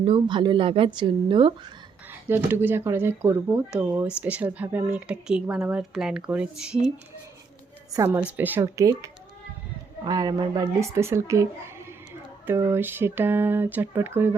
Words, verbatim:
ভালো লাগার জন্য যতটুকু যা করা যায় করব। তো স্পেশালভাবে আমি একটা কেক বানাবার প্ল্যান করেছি, সামার স্পেশাল কেক আর আমার বার্থডে স্পেশাল কেক। তো সেটা চটপট করে